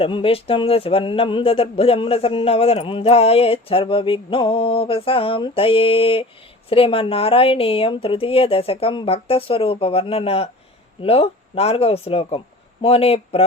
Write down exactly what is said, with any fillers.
विष्णुं दशवर्णं चतुर्भुजं प्रसन्नवदनं ध्यायेत् सर्वविघ्नोपशान्तये। శ్రీమన్నారాయణీయం తృతీయ దశకం భక్త స్వరూప వర్ణనలో నాలుగవ శ్లోకం. ముని ప్ర